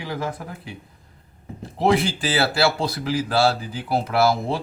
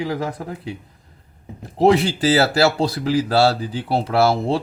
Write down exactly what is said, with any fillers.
utilizar essa daqui. Cogitei até a possibilidade de comprar um outro